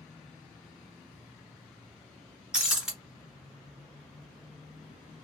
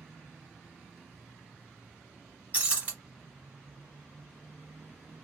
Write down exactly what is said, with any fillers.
(no speech)